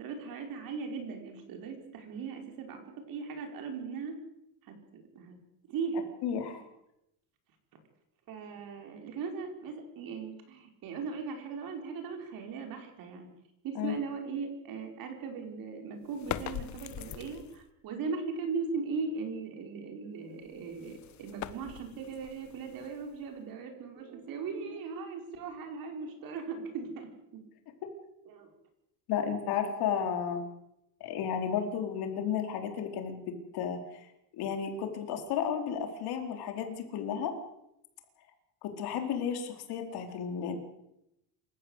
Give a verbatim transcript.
درجة حرارتها عالية جدا، يعني مش هتقدري تستحمليها اساسا، فاعتقد اي حاجة هتقرب منها هت... هتزيح. هتزيح. ف لكن مثلا مثلا يعني يعني مثلا اقول لك على حاجه، طبعا دي حاجه طبعا خياليه بحته يعني. نفسي بقى اللي هو ايه آه، اركب المكوك بتاع المكتبه الفضائيه، وزي ما احنا كده بنرسم ايه ال- ال- ال- المجموعه الشمسيه كده اللي هي كلها دوائر، وفي شبه الدوائر في المجموعه الشمسيه، وي هاي الزحل هاي المشتري كده. لا انت عارفة، يعني برضو من ضمن الحاجات اللي كانت بت يعني كنت متأثرة قوي بالأفلام والحاجات دي كلها. كنت بحب اللي هي الشخصية بتاعت ال-